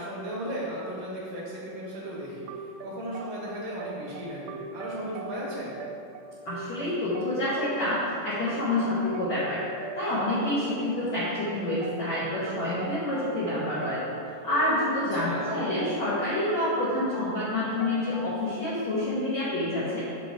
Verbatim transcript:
সন্ধ্যা হলে আন্তর্জাতিক fax checking ওয়েবসাইটেও দেখি, কখনো সময় দেখা যায় অনেক বেশি লাগে। আরো সহজ উপায় আছে? আসলেই তথ্য যাচাইটা একটা সময় সাপেক্ষ ব্যাপার। তাই অনেকেই শিক্ষিত ফ্যাক্ট চেকিং ওয়েবসাইট বা স্বয়ংক্রিয় প্রযুক্তি ব্যবহার করেন। আর দ্রুত আচ্ছা, জানতে চাইলে সরকারি বা প্রধান সংবাদ মাধ্যমের যে অফিসিয়াল সোশ্যাল মিডিয়া পেজ আছে